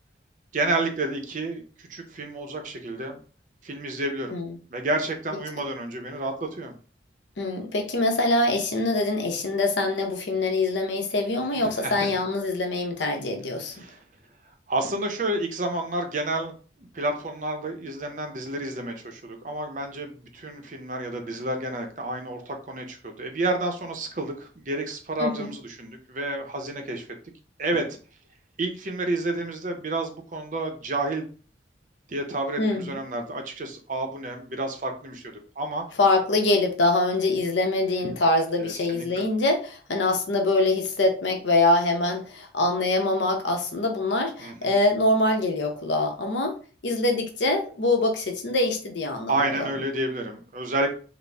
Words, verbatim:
Genellikle de iki küçük film olacak şekilde film izleyebiliyorum Hımm. ve gerçekten Peki. uyumadan önce beni rahatlatıyor. Hımm. Peki, mesela eşinle dedin, eşin de seninle bu filmleri izlemeyi seviyor mu yoksa sen yalnız izlemeyi mi tercih ediyorsun? Aslında şöyle, ilk zamanlar genel platformlarda izlenen dizileri izlemeye çalışıyorduk ama bence bütün filmler ya da diziler genellikle aynı ortak konuya çıkıyordu. E, bir yerden sonra sıkıldık, gereksiz para Hı hı. harcadığımızı düşündük ve hazine keşfettik. Evet, ilk filmleri izlediğimizde biraz bu konuda cahil diye tabir ettiğimiz Hımm. dönemlerde açıkçası "A, bu ne? Biraz farklıymış." diyorduk ama Farklı gelip daha önce izlemediğin tarzda bir şey Kesinlikle. izleyince, hani, aslında böyle hissetmek veya hemen anlayamamak aslında bunlar, Hı hı. eee, normal geliyor kulağa ama izledikçe bu bakış açın değişti diye anladım o Aynen zaman. öyle diyebilirim. Özellik